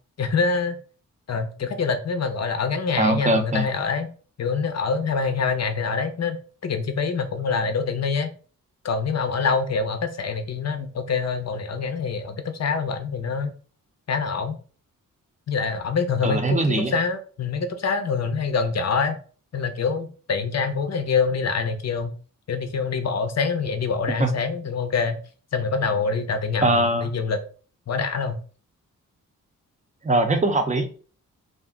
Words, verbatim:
kiểu nó ờ, kiểu khách du lịch nếu mà gọi là ở ngắn À, ngày ok nha thì ok. người ta hay ở đấy, kiểu nếu ở hai ba ngày hai ba ngày thì ở đấy nó tiết kiệm chi phí mà cũng là đầy đủ tiện nghi á. Còn nếu mà ông ở lâu thì ông ở khách sạn này kia nó ok hơn, còn này ở ngắn thì ở ký túc xá bên bển thì nó khá là ổn. Với lại ở mấy thường thường Ừ, mấy thấy cái có ký túc gì á. xá, ừ, mấy ký túc xá thường thường nó hay gần chợ ấy, nên là kiểu tiện cho ăn uống này kia luôn, đi lại này kia luôn. Kiểu đi khi ông đi bộ sáng dậy đi bộ ra ăn sáng cũng ok, xong rồi bắt đầu đi tàu điện ngầm đi Ờ, du lịch quá đã luôn. rồi thế cũng hợp lý.